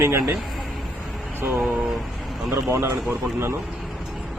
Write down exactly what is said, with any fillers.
అండి. సో అందరూ బాగున్నారని కోరుకుంటున్నాను.